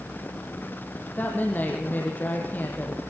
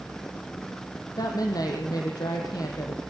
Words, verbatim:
About midnight we made a dry camp at a